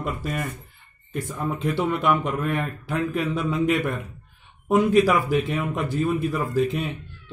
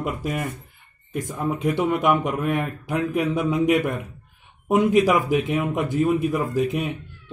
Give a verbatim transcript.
करते हैं, किसान खेतों में काम कर रहे हैं ठंड के अंदर नंगे पैर, उनकी तरफ देखें, उनका जीवन की तरफ देखें।